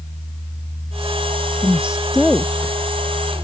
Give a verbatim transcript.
A mistake?